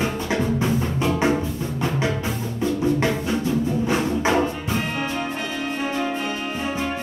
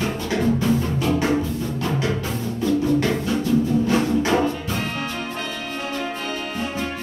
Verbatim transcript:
(no speech)